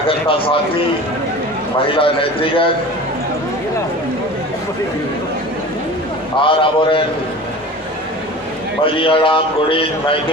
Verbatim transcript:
कार्यकर्ता साथी, महिला नेतृगण और अब मजियाराम गुड़ी